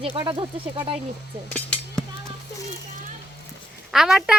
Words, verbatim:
যে কটা ধরছে সে কটাই নিচ্ছে। আমারটা